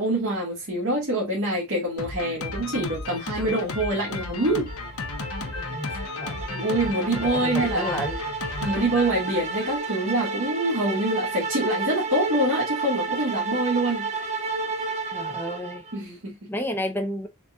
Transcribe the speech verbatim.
ôn hòa một xíu đó, chứ ở bên này kể cả mùa hè nó cũng chỉ được tầm hai mươi độ thôi, lạnh lắm. Ôi muốn đi bơi hay là muốn đi bơi ngoài biển hay các thứ là cũng hầu như là phải chịu lạnh rất là tốt luôn á, chứ không là cũng không dám bơi luôn. Trời ơi. Mấy ngày nay bên